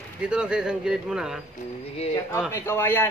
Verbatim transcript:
Dito lang sa isang gilid muna. Sige. Shout out may kawayan.